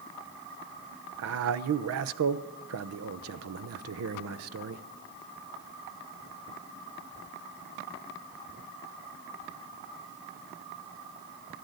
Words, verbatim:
"Ah, you rascal," cried the old gentleman after hearing my story.